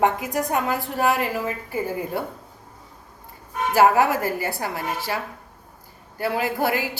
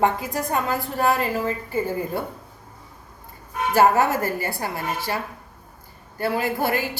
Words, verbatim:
बाकीचं सामानसुद्धा रेनोव्हेट केलं गेलं, जागा बदलल्या सामानाच्या, त्यामुळे घरही